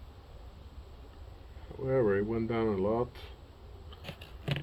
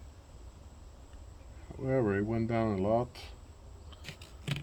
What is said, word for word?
However, it went down a lot.